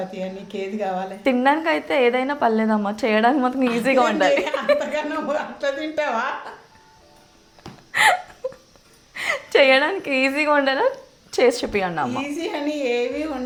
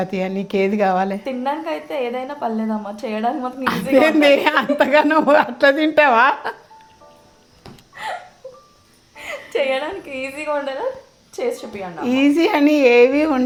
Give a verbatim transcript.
నీకు ఏది కావాలి? తినడానికి అయితే ఏదైనా పర్లేదమ్మా, చేయడానికి మాత్రం ఈజీగా ఉంది. అంతగానో అట్లా తింటావా? చేయడానికి ఈజీగా ఉండదా? చేసి చెప్పి అన్న ఈజీ అని ఏవి